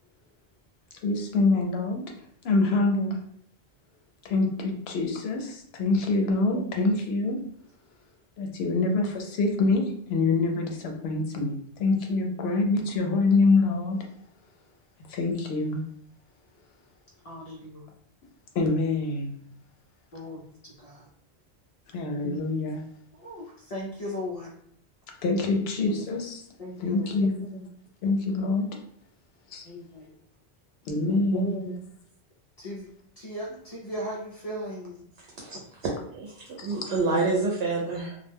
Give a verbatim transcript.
Please spare my Lord. I'm humble. Thank you, Jesus. Thank you, Lord. Thank you that you will never forsake me and you will never disappoint me. Thank you. Glory be to your holy name, Lord. Thank you. Hallelujah. Amen. Glory to God. Hallelujah. Oh, thank you, Lord. Thank you, Jesus. Thank you. Thank you, thank you Lord. Amen. Amen. Tia, Tia, how you feeling? Light as a feather.